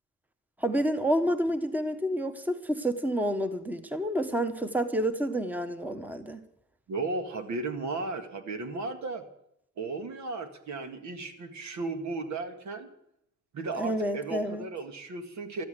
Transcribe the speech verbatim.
Haberin olmadı mı gidemedin yoksa fırsatın mı olmadı diyeceğim ama sen fırsat yaratırdın yani normalde. Yo, haberim var, haberim var da olmuyor artık yani iş güç şu bu derken bir de artık Evet, eve o kadar evet. alışıyorsun ki